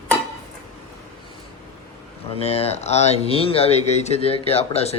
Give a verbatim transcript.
અને આ હિંગ આવી ગઈ છે જે કે આપણા